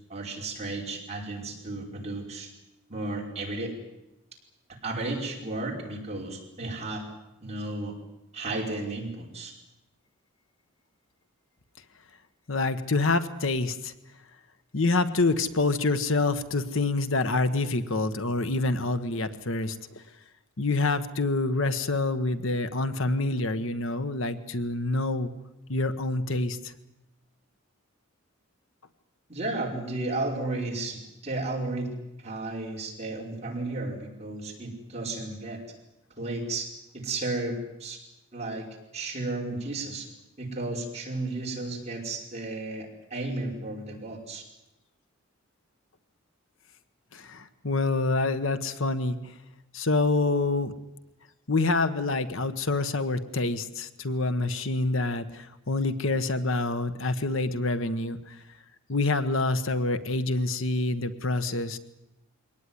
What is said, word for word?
orchestrate agents to produce more average, average work because they have no hidden inputs. Like to have taste, you have to expose yourself to things that are difficult or even ugly at first. You have to wrestle with the unfamiliar, you know, like to know your own taste. Yeah, but the algorithm, the algorithm hides the unfamiliar because it doesn't get clicks. It serves like Sherm Jesus because Sherm Jesus gets the amen from the bots. Well, uh, that's funny. So we have like outsourced our taste to a machine that only cares about affiliate revenue. We have lost our agency in the process.